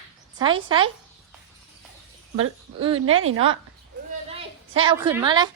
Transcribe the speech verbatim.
ใส่ใส่บอื่นได้นี่เนาะใส่เอาขึ้นมาเลย